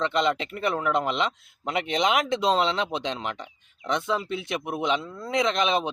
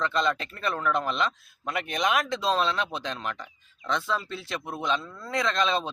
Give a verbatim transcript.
రకాల టెక్నికల్ ఉండడం వల్ల మనకి ఎలాంటి దోమలన్నా పోతాయి అన్నమాట. రసం పీల్చే పురుగులు అన్ని రకాలుగా పోతాయి.